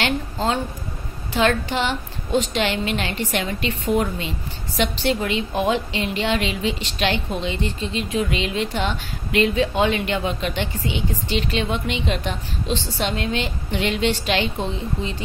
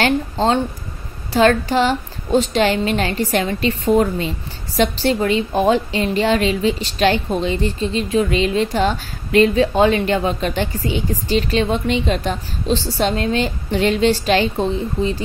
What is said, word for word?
And on third था उस time में नाइनटीन सेवेंटी फोर में सबसे बड़ी ऑल इंडिया रेलवे स्ट्राइक हो गई थी, क्योंकि जो रेलवे था, रेलवे ऑल इंडिया वर्क करता है, किसी एक स्टेट के लिए वर्क नहीं करता। उस समय में रेलवे स्ट्राइक हुई थी।